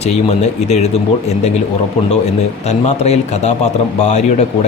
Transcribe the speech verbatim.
ചെയ്യുമെന്ന് ഇതെഴുതുമ്പോൾ എന്തെങ്കിലും ഉറപ്പുണ്ടോ എന്ന് തന്മാത്രയിൽ കഥാപാത്രം ഭാര്യയുടെ കൂടെ